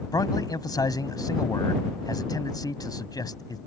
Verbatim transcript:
Strongly emphasizing a single word has a tendency to suggest its